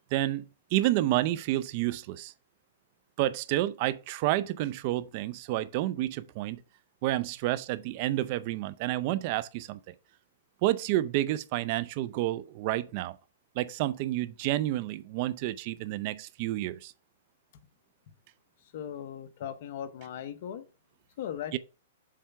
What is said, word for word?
then even the money feels useless. But still, I try to control things so I don't reach a point where I'm stressed at the end of every month. And I want to ask you something. What's your biggest financial goal right now? Like something you genuinely want to achieve in the next few years? So talking about my goal. So right Yeah.